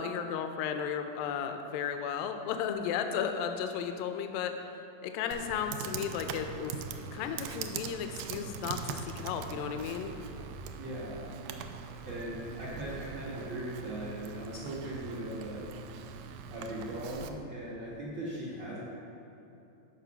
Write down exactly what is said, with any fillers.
your girlfriend or your uh, very well yet, uh, uh, just what you told me, but it kind of sounds to me like it was kind of a convenient excuse not to seek help, you know what I mean? Yeah, and I kind of, I kind of agree with that. And I was talking with uh, Abigail, and I think that she has